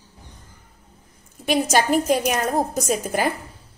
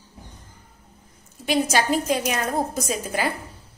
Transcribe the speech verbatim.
இப்போ இந்த சட்னிக்கு தேவையான அளவு உப்பு சேர்த்துக்கிறேன்.